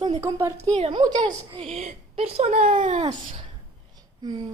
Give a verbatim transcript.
donde compartieron muchas personas.